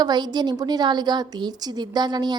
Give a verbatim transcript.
వైద్య నిపుణురాలిగా తీర్చిదిద్దాలని